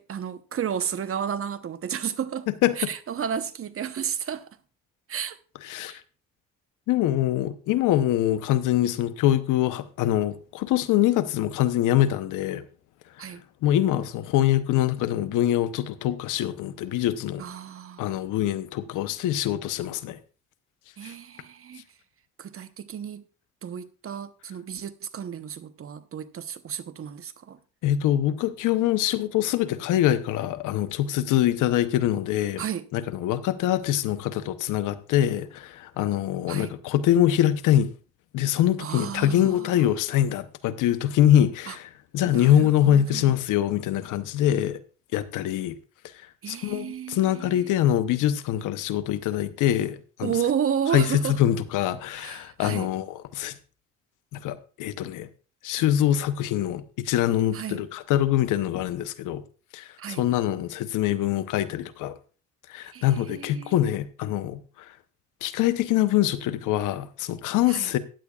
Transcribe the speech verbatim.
あの、苦労する側だなと思ってちょっとお話聞いてました。でももう、今はもう完全にその教育をは、あの、今年のにがつでも完全にやめたんで、はい。もう今はその翻訳の中でも分野をちょっと特化しようと思って美術の、あのあ分野に特化をして仕事してますね。あ、ええ、具体的にどういった、その美術関連の仕事はどういったお仕事なんですか？えっと、僕は基本仕事をすべて海外からあの直接いただいているので、はい。なんかあの若手アーティストの方とつながって、あの、なんかはい。個展を開きたい。で、その時に多言語対応あしたいんだとかっていう時に、あ、じゃああ、日本語のなるほ翻訳しまど。すよ、みたいな感じでやったり、えそのつながりであえ、の美術館から仕事をいただいて、あの、お解説文とー。か、あはい。の、せなんか、えっとね、収蔵作品の一覧の載っはい。てるカタログみたいなのがあるんですけど、はい。そんなのの説明文を書いたりとか。えなので結構え、ね、あの、機械的な文章というよりかは、その感はい。性